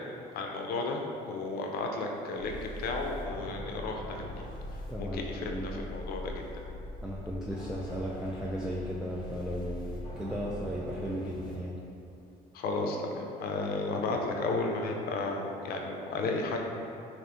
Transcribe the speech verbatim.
عن الموضوع ده وابعت لك اللينك بتاعه ونقراه احنا الاثنين، ممكن يفيدنا في الموضوع ده جدا. انا كنت لسه هسألك عن حاجة زي كده، فلو كده فيبقى حلو جدا يعني. خلاص تمام، أه هبعت لك اول ما يبقى يعني الاقي حد